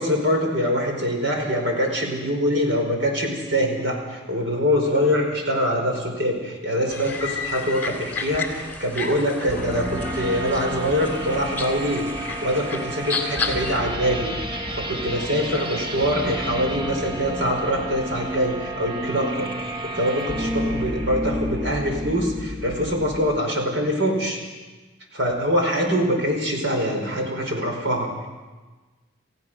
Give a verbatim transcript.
بُص برضه هي واحد زي ده هي ما جاتش بين يوم وليلة وما جاتش بالساهل لأ، هو من وهو صغير اشتغل على نفسه تاني، يعني أنا سمعت قصة حد وهو كان بيحكيها كان بيقول لك ده أنا كنت وأنا عيل صغير كنت بالعب مقاولين وأنا كنت ساكن في حتة بعيدة عن النادي، فكنت باسافر مشوار كان حوالي مثلًا تلات ساعات رايح تلات ساعات جاي أو يمكن أكتر، وكمان ما كنتش باخد من برضه آخد من أهلي فلوس غير فلوس المواصلات عشان ما اكلفهمش، فهو حياته ما كانتش سهلة يعني حياته ما كانتش مرفهة.